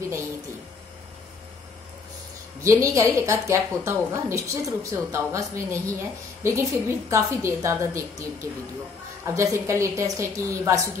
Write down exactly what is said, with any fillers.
भी नहीं थी। ये नहीं कह रही एक आध गैप होता होगा, निश्चित रूप से होता होगा, इसमें नहीं है, लेकिन फिर भी काफी देर ज्यादा देखती हूँ उनके वीडियो। अब जैसे इनका लेटेस्ट है कि वासु की